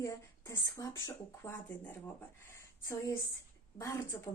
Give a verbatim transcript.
te słabsze układy nerwowe, co jest bardzo pomocne.